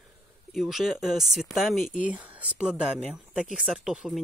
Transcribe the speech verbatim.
и уже с цветами и с плодами. Таких сортов у меня